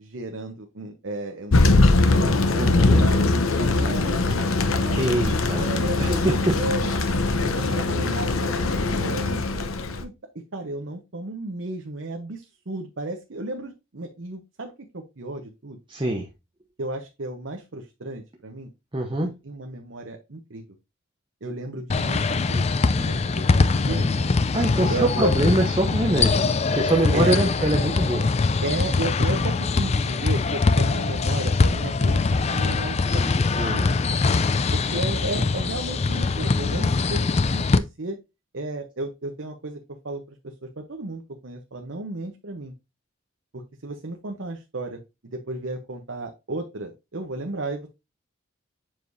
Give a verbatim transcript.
Gerando um, eh, um Eita. E cara, eu não tomo mesmo, é absurdo, parece que eu lembro me e o sabe o que que é o pior de tudo? Sim. Eu acho que é o mais frustrante pra mim, eu Uhum. tenho uma memória incrível. Eu lembro de Ah, então o seu Eu eu problema é só com remédio, porque sua memória ela é ela é muito boa. É, eu eu posso te dizer que eu tenho uma memória excelente, boa, porque é é é realmente incrível, eu não consigo esquecer, eh, eu eu tenho uma coisa que eu falo para as pessoas, para todo mundo que eu conheço, falo: "Não mente pra mim, porque se você me contar uma história e depois vier contar outra, eu vou lembrar e vo"